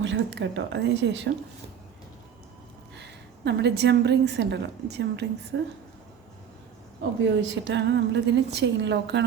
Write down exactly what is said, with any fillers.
പോലെ വെക്കുക കേട്ടോ. അതിനുശേഷം നമ്മുടെ ജംപ് റിങ്സ് ഉണ്ടല്ലോ, ജംപ് റിങ്സ് ഉപയോഗിച്ചിട്ടാണ് നമ്മളിതിന് ചെയിൻ ലോക്കാണ്